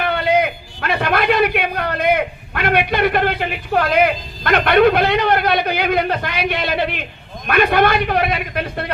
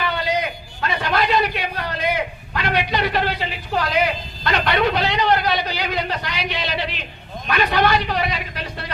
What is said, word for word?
కావాలి, మన సమాజానికి ఏం కావాలి, మనం ఎట్లా రిజర్వేషన్లు ఇచ్చుకోవాలి, మన బరువు బలైన వర్గాలకు ఏ విధంగా సాయం చేయాలనేది మన సామాజిక వర్గానికి తెలుస్తుంది.